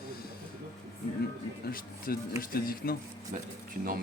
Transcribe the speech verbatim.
Je te, je te dis que non. Bah, tu normes.